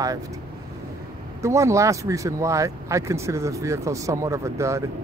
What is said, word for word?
The one last reason why I consider this vehicle somewhat of a dud